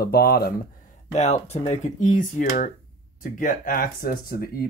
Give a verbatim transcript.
the bottom. Now, to make it easier to get access to the E